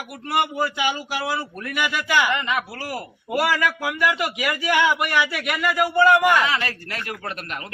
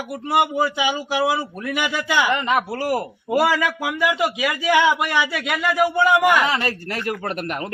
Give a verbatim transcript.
કુટનો ચાલુ કરવાનું ભૂલી ના જતા. ના ભૂલું. ઓ અને પંદર તો ઘેર જે હા ભાઈ આજે ઘેર ના જવું પડે. નહીં જવું પડે તમને.